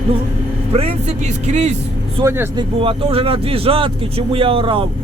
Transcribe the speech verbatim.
Ну, в принципі, скрізь соняшник був, а то вже на дві жатки, чому я орав.